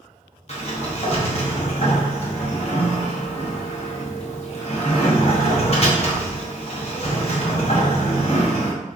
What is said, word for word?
(no speech)